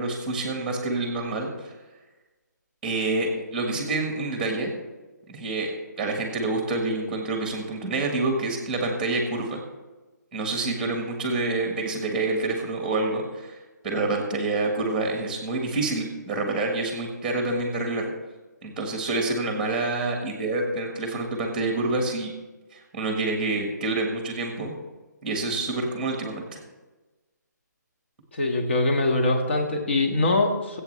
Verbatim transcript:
menos fusión más que el normal. Eh, lo que sí tiene un detalle, que a la gente le gusta y encuentro que es un punto negativo, que es la pantalla curva. No sé si tú eres mucho de, de que se te caiga el teléfono o algo, pero la pantalla curva es muy difícil de reparar y es muy caro también de arreglar. Entonces suele ser una mala idea tener teléfonos de pantalla curva si uno quiere que, que dure mucho tiempo. Y eso es súper común últimamente. Sí, yo creo que me duró bastante. Y no